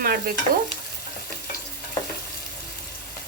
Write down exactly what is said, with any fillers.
ಮಾಡಬೇಕು.